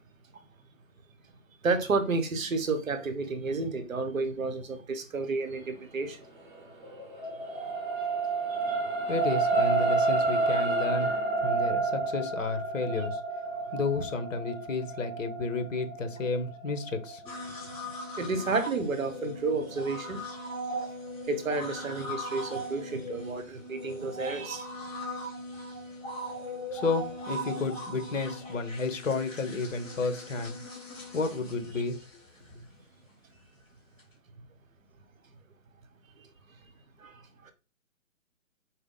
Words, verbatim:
That's what makes history so captivating, isn't it? The ongoing process of discovery and interpretation. It is, and the lessons we can learn from their success or failures. Though sometimes it feels like if we repeat the same mistakes. It is disheartening but often true observation. It's why understanding history is so crucial to avoid repeating those errors. So, if you could witness one historical event firsthand, what would it be?